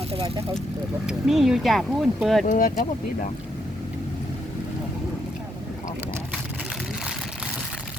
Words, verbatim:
แต่ว่าจะเขาเปิดมีอยู่จ่าพูนเปิดเปิดแล้วก็ปิดหรอ